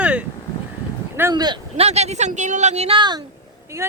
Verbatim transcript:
Nang, nang kahit isang kilo lang inang.